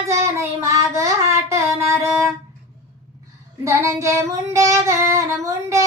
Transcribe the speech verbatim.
नाही माग हाटणार. धनंजय मुंडे धन मुंडे